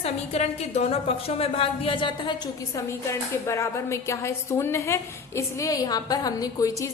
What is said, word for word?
समीकरण के दोनों पक्षों में भाग दिया जाता है। चूंकि समीकरण के बराबर में क्या है, शून्य है, इसलिए यहाँ पर हमने कोई चीज